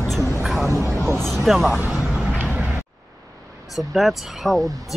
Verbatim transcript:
to come consider. So that's how